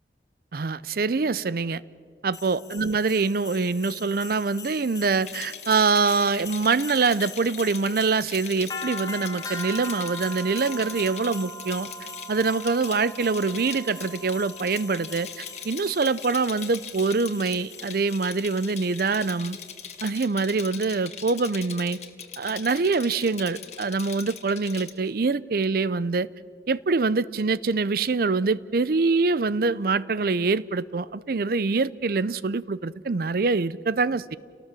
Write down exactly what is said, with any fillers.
ஆ சரியா சொன்னீங்க. அப்போ அந்த மாதிரி இன்னும் இன்னும் சொல்லணும்னா வந்து இந்த ஆ மண்ணெல்லாம் இந்த பொடி பொடி மண்ணெல்லாம் சேர்ந்து எப்படி வந்து நமக்கு நிலம் ஆவுது, அந்த நிலங்கிறது எவ்வளோ முக்கியம்? அது நமக்கு வந்து வாழ்க்கையில ஒரு வீடு கட்டுறதுக்கு எவ்வளோ பயன்படுது? இன்னும் சொல்லப்போனா வந்து பொறுமை, அதே மாதிரி வந்து நிதானம், அதே மாதிரி வந்து கோபமின்மை, அ நெறைய விஷயங்கள் அ நம்ம வந்து குழந்தைங்களுக்கு இயற்கையிலே வந்து எப்படி வந்து சின்ன சின்ன விஷயங்கள் வந்து பெரிய வந்து மாற்றங்களை ஏற்படுத்தும் அப்படிங்கிறது இயற்கையிலேருந்து சொல்லிக் குடுக்குறதுக்கு நெறைய இருக்கத்தாங்க செய்யும்.